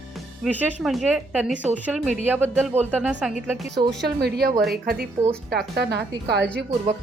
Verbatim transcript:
विशेष म्हणजे त्यांनी सोशल मीडियाबद्दल बोलताना सांगितलं की सोशल मीडियावर एखादी पोस्ट टाकताना ती काळजीपूर्वक